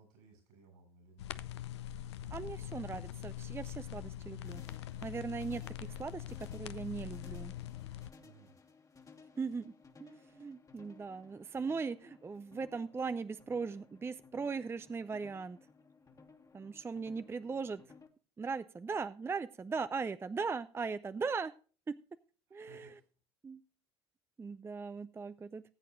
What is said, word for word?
А мне все нравится. Я все сладости люблю. Наверное, нет таких сладостей, которые я не люблю. Да, со мной в этом плане беспроигрышный вариант. Там, что мне не предложат. Нравится? Да, нравится? Да, а это? Да, а это? Да! Да, вот так вот.